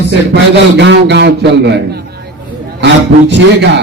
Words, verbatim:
से पैदल गांव गांव चल रहे हैं। आप पूछिएगा